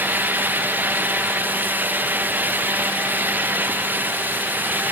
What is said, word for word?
(no speech)